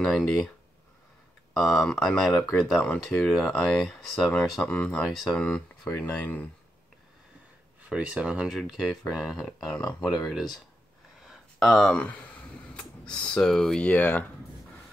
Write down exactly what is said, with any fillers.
ninety. Um, I might upgrade that one too to i seven or something, i seven forty-nine, forty-seven hundred K, forty-nine hundred, I don't know, whatever it is. Um, so yeah.